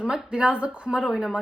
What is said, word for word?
Biraz da kumar oynamak